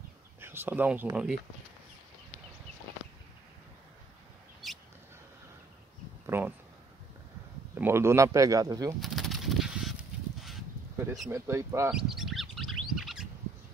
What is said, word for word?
Deixa eu só dar um zoom ali. Pronto. Demolidor na pegada, viu? Oferecimento aí pra